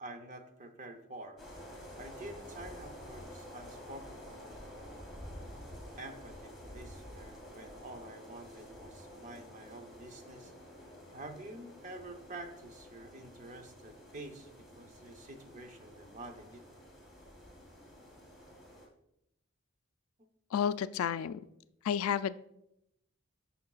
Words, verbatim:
I'm not prepared for. I did China foods unspoken empathy this year when all I wanted was mind my own business. Have you ever practiced your interested pace because the situation demanded it? All the time. I have a